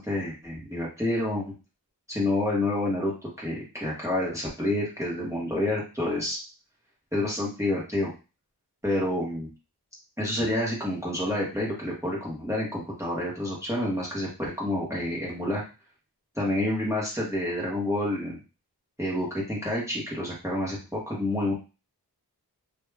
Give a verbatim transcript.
bastante divertido. Si no, el nuevo Naruto que, que acaba de salir, que es de mundo abierto, es, es bastante divertido. Pero mm, eso sería así como en consola de Play, lo que le puedo recomendar. En computadora hay otras opciones, más que se puede como eh, emular. También hay un remaster de Dragon Ball eh, Budokai Tenkaichi que lo sacaron hace poco, es muy